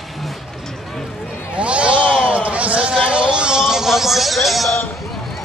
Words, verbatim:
Oh, tres a uno,